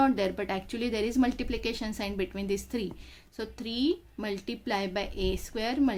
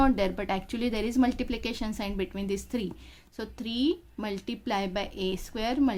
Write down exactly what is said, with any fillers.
not there, but actually there is multiplication sign between these three. So three multiplied by a square